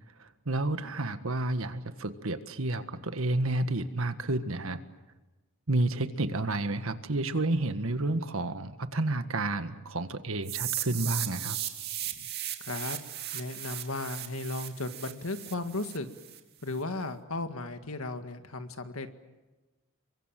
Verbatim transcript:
แล้วถ้าหากว่าอยากจะฝึกเปรียบเทียบกับตัวเองในอดีตมากขึ้นเนี่ยครับมีเทคนิคอะไรไหมครับที่จะช่วยให้เห็นในเรื่องของพัฒนาการของตัวเองชัดขึ้นบ้างอะครับครับแนะนำว่าให้ลองจดบันทึกความรู้สึกหรือว่าเป้าหมายที่เราเนี่ยทำสำเร็จ